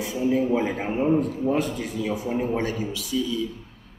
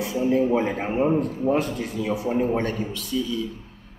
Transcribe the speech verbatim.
funding wallet, and once once it is in your funding wallet, you will see it